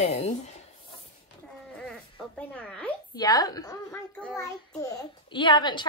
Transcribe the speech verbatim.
And uh, open our eyes? Yep. Oh my god, I did. You haven't tried